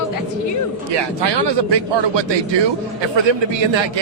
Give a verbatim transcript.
Oh, that's huge. Yeah, Tayana's a big part of what they do, and for them to be in that game.